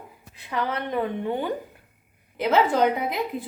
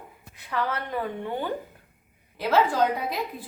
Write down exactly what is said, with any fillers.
সামান্য নুন। এবার জলটাকে কিছু